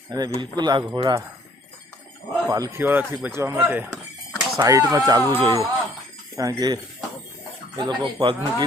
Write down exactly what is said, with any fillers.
અને બિલકુલ આ ઘોડા પાલખીવાળાથી બચવા માટે સાઈડમાં ચાલવું જોઈએ, કારણ કે એ લોકો પગ મૂકી